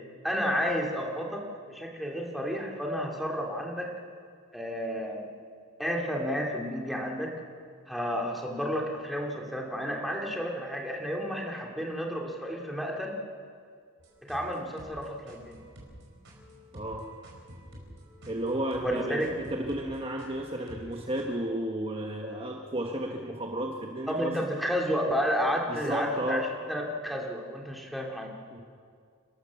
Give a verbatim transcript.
انا عايز اخبطك بشكل غير صريح، فانا هسرب عندك آه، آفة ما في الميديا عندك. ه- هصدر لك افلام ومسلسلات معينه. معلش اقول لك على حاجه، احنا يوم ما احنا حبينا نضرب اسرائيل في مقتل، اتعمل مسلسل رأفت الهجان. اه، اللي هو انت ولذلك انت بتقول ان انا عندي مثلا الموساد واقوى شبكه مخابرات في الدنيا طب انت بس. بتتخزوق بقى، قعدت بالظبط قعدت بتاع اه. عشرين سنه بتتخزوق وانت مش فاهم حاجه.